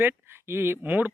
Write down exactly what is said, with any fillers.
ఈ మూడు